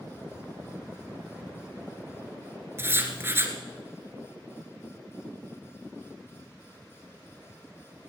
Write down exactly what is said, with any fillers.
(no speech)